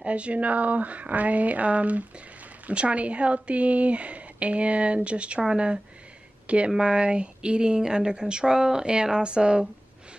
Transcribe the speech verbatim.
As you know, I um I'm trying to eat healthy and just trying to get my eating under control, and also